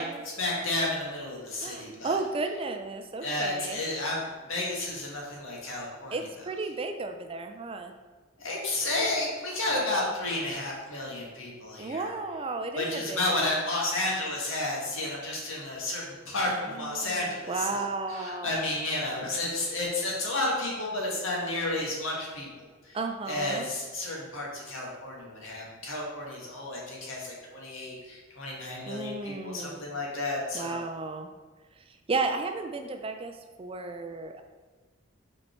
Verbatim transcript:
smack dab in the middle of the city, but Oh, goodness, yeah, it's okay. it I Vegas is nothing like California, It's though. pretty big over there, huh? It's a we got about three and a half million people here, Wow, it is which a is big about what, uh, one. Los Angeles has, you know, just in a certain part of Los Angeles, so, I Wow. mean, you know, it's it's it's it's a lot of people, but it's not nearly as much people Uh-huh. as certain parts of California would have. California as a whole, I think, has, like, twenty-eight, twenty-nine million people, Mm. something like that, so Wow. Yeah, I haven't been to Vegas for